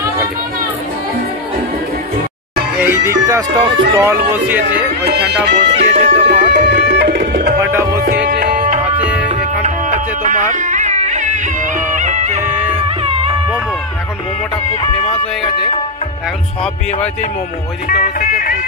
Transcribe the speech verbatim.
এই দিকটা সব স্টল বসিয়েছে, ওইখানটা বসিয়েছে তোমার, ওখানটা বসিয়েছে আছে, এখানটা আছে তোমার হচ্ছে মোমো। এখন মোমোটা খুব ফেমাস হয়ে গেছে, এখন সব বিয়ে বাড়িতেই মোমো। ওই দিকটা বসেছে